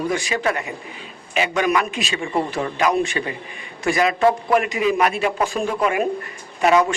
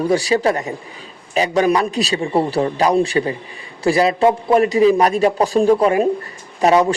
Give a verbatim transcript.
কবুতর শেপটা দেখেন একবারে মানকি শেপের কবুতর, ডাউন শেপের। তো যারা টপ কোয়ালিটির এই মাদিটা পছন্দ করেন তারা অবশ্যই